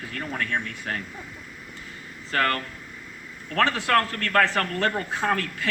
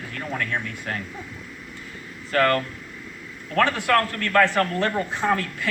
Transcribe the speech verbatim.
You don't want to hear me sing. So, one of the songs will be by some liberal commie